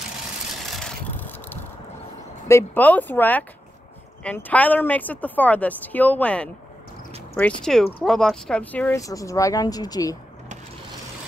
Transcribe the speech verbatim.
They both wreck, and Tyler makes it the farthest. He'll win. Race two, Roblox Cup Series versus Rygon G G.